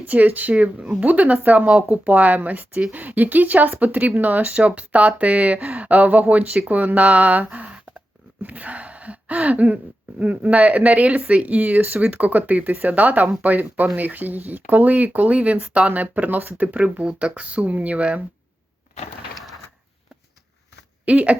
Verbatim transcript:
чи буде на самоокупаємості, який час потрібно, щоб стати вагончику на, на, на рельси і швидко котитися, да, там по, по них. Коли, коли він стане приносити прибуток, сумніви. І